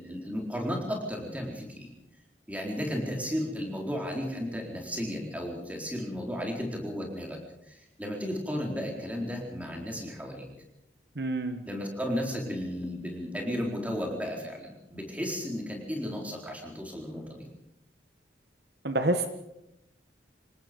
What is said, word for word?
ال المقارنات أكتر بتعمل فيك إيه؟ يعني ده كان تأثير الموضوع عليك أنت نفسيًا أو تأثير الموضوع عليك أنت جوّه دماغك، لمّا بتيجي تقارن بقى الكلام ده مع الناس اللي حواليك، إمم. لمّا تقارن نفسك بال بالأمير المتوّج بقى فعلًا، بتحس إن كان إيه اللي ناقصك عشان توصل للنقطة دي؟ باحس